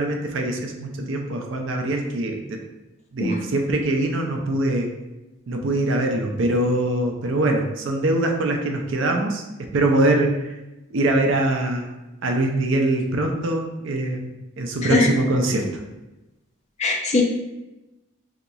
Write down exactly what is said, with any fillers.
Lamentablemente falleció hace mucho tiempo, a Juan Gabriel, que de, de Uf, siempre que vino no pude, no pude ir a verlo, pero, pero bueno, son deudas con las que nos quedamos. Espero poder ir a ver a, a Luis Miguel pronto, eh, en su próximo concierto. sí,